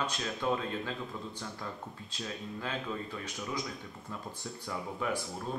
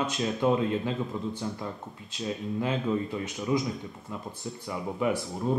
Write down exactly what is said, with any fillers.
macie tory jednego producenta, kupicie innego i to jeszcze różnych typów na podsypce albo bez, u